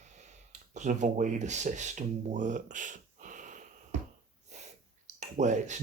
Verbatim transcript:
because of the way the system works, where it's